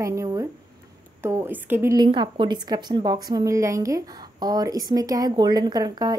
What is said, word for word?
पहने हुए, तो इसके भी लिंक आपको डिस्क्रिप्शन बॉक्स में मिल जाएंगे। और इसमें क्या है, गोल्डन कलर का